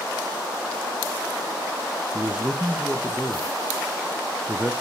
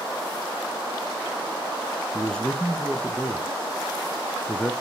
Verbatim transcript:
He was looking toward the door. Was that